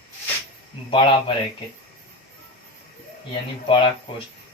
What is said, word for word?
बड़ा ब्रैकेट यानी बड़ा कोष्ठक।